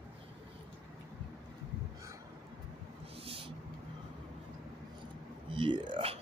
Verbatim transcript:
Yeah.